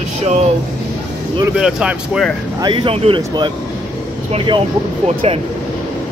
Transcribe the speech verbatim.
Show a little bit of Times Square. I usually don't do this, but just want to get on board before ten.